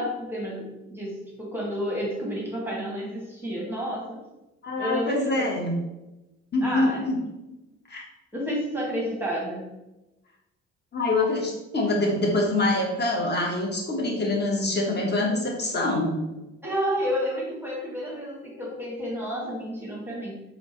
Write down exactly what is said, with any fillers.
Não sei, mas disso, tipo, quando eu descobri que Papai Noel não existia. Nossa, Ah, eu pois nunca. é. Ah, não sei se sou acreditada. Ah, eu acredito que ainda de depois de uma época, aí eu descobri que ele não existia também, foi uma decepção. Ah, eu lembro que foi a primeira vez assim que eu pensei, nossa, mentiram pra mim.